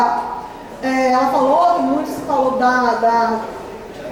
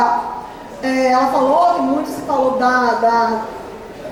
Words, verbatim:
É, ela falou que muito se falou da, da